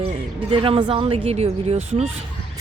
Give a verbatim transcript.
Bir de Ramazan da geliyor biliyorsunuz.